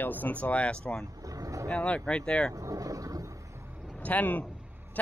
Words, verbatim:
since the last one. Yeah, look right there. ten